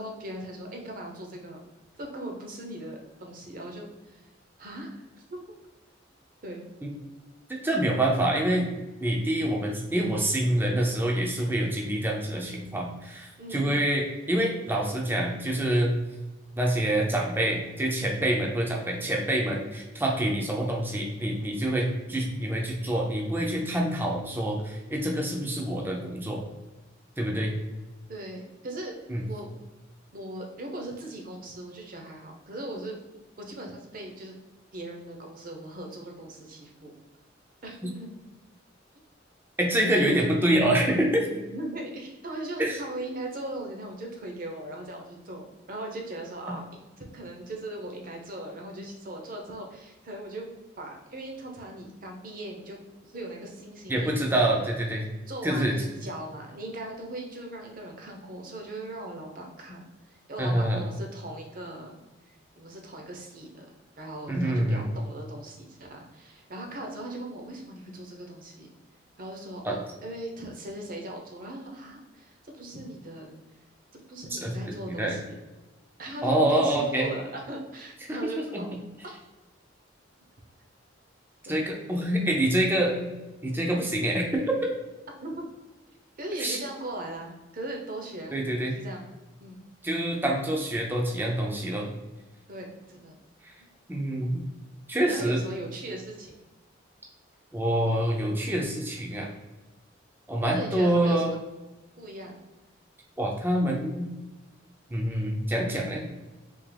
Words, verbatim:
然后别人才说，哎、欸，干嘛要做这个？这根本不吃你的东西，然后就啊，对，嗯，这这没有办法，因为你第一，我们因为我新人的时候也是会有经历这样子的情况，就嗯会因为老实讲，就是那些长辈，就前辈们不是长辈，前辈们，他给你什么东西，你你就会去你会去做，你不会去探讨说，诶，这个是不是我的工作，对不对？对，可是嗯。我我如果是自己公司，我就觉得还好，可是我是我基本上是被就是别人的公司，我们合作的公司欺负。哎，这个有一点不对哦。对，他们就他们应该做的东西，他们就推给我，然后叫我去做，然后我就觉得说啊，这可能就是我应该做的，然后我就去做，做了之后，可能我就把，因为通常你刚毕业，你就会有那个信心，也不知道，对对对，做完就就是交嘛，你应该都会就让一个人看过，所以我就会让我老板看，因为我老板跟我是嗯同一个，我们是同一个系的，然后嗯他就比较懂嗯我的东西，这样，然后他看了之后他就问我为什么你会做这个东西，然后就说嗯，啊，哦，因为他谁谁谁叫我做，然后他说啊，这不是你的，这不是你在做的是你的，东西，他哦就被欺哦负了，，OK。然后我就哦，这个，对，哇，哎，你这个你这个不行哎。可是也是这样过来的啊，可是多学对对对，就是这样，嗯，就当做学多几样东西咯。对，真的。嗯，确那你有什么实，有趣的事情，我有趣的事情啊，我蛮或者你觉得他们有什么多。不一样？哇，他们嗯，讲讲呢？